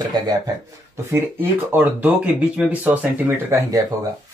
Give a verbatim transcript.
का गैप है, तो फिर एक और दो के बीच में भी सौ सेंटीमीटर का ही गैप होगा।